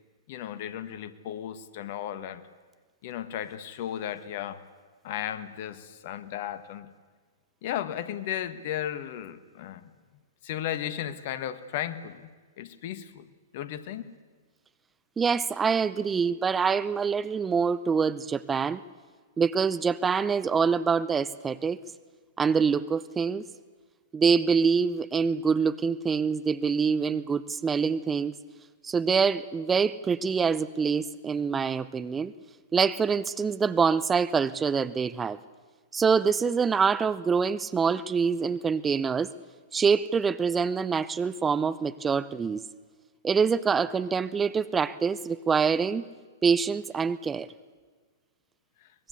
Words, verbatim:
you know they don't really post and all, and you know try to show that, yeah, I am this, I'm that, and yeah, but I think their their uh, civilization is kind of tranquil. It's peaceful, don't you think? Yes, I agree, but I'm a little more towards Japan because Japan is all about the aesthetics and the look of things. They believe in good looking things, they believe in good smelling things. So they're very pretty as a place, in my opinion. Like, for instance, the bonsai culture that they have. So, this is an art of growing small trees in containers shaped to represent the natural form of mature trees. It is a, co- a contemplative practice requiring patience and care.